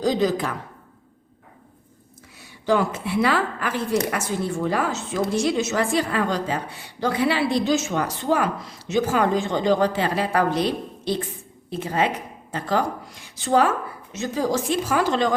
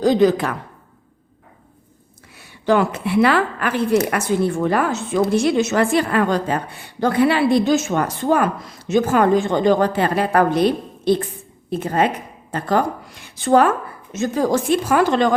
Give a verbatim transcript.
E deux K. Donc, arrivé à ce niveau-là, je suis obligée de choisir un repère. Donc, on a des deux choix. Soit je prends le, le repère la tablée X, Y, d'accord? Soit je peux aussi prendre le